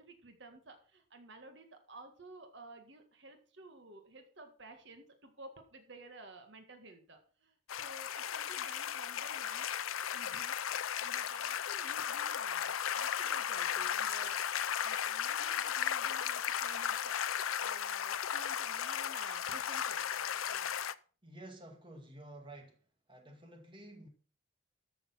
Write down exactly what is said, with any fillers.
specific rhythms, uh, and melodies also uh, give helps to helps the patients to cope up with their uh, mental health. So it can be done one by one in groups, and it also needs the uh, hospitals also, and the and another it needs the health clinics, uh, schools, and even uh, prisons also. Yes, of course, you're right. Uh, definitely,